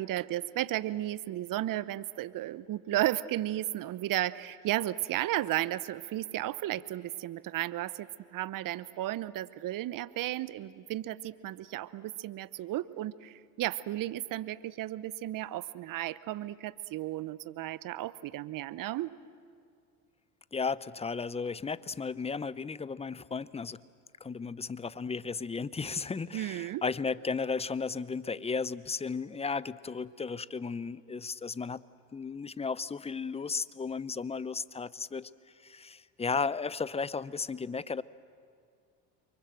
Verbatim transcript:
wieder das Wetter genießen, die Sonne, wenn's d ge gut läuft, genießen und wieder, ja, sozialer sein. Das fließt ja auch vielleicht so 'n bisschen mit rein. Du hast jetzt 'n paarmal deine Freunde und das Grillen erwähnt. Im Winter zieht man sich ja auch 'n bisschen mehr zurück und ja, Frühling ist dann wirklich ja so 'n bisschen mehr Offenheit, Kommunikation und so weiter auch wieder mehr, ne? Ja, total. Also, ich merke das mal mehr, mal weniger bei meinen Freunden. Also, kommt immer 'n bisschen drauf an, wie resilient die sind. Mhm. Aber ich merke generell schon, dass im Winter eher so 'n bisschen, ja, gedrücktere Stimmung ist. Also, man hat nicht mehr auf so viel Lust, wo man im Sommer Lust hat. Es wird, ja, öfter vielleicht auch 'n bisschen gemeckert.